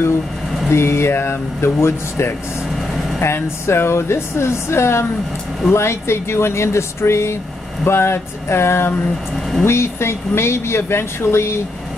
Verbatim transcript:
the um, the wood sticks. And so this is um, like they do in industry, but um, we think maybe eventually